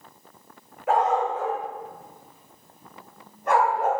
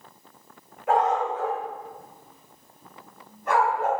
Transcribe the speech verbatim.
(no speech)